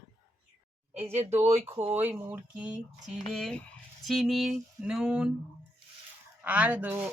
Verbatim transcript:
এই যে দই, খই, মুরগি, চিড়ে, চিনি, নুন আর